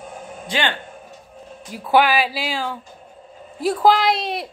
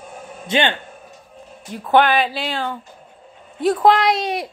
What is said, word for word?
Jim, you quiet now? You quiet?